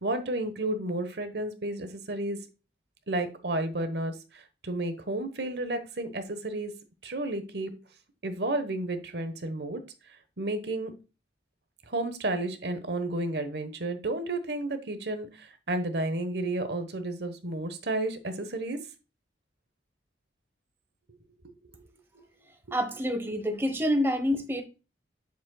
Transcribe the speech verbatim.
Want to include more fragrance based accessories like oil burners to make home feel relaxing. Accessories truly keep evolving with trends and moods, making home stylish and ongoing adventure. Don't you think the kitchen and the dining area also deserves more stylish accessories? Absolutely. The kitchen and dining space